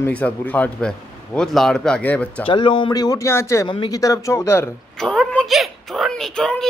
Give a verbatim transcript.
Mummy के साथ पूरी खाट पे, बहुत लाड़ पे आ गया है बच्चा। चल लो उमड़ी उठ यहाँ से, मम्मी की तरफ छोड़ उधर। छोड़ मुझे, छोड़ नहीं छोड़ूंगी।